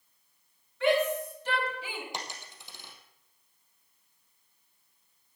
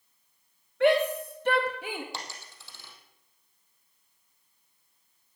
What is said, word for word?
Mister Peanut.